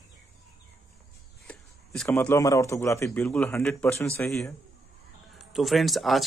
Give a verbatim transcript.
इसका मतलब हमारा ऑर्थोग्राफी बिल्कुल हंड्रेड परसेंट सही है। तो फ्रेंड्स आज